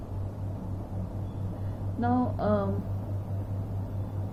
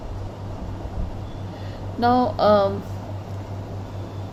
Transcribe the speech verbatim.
Now um,